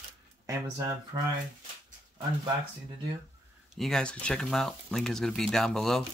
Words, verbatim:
Amazon Prime unboxing to do. You guys can check them out. Link is going to be down below.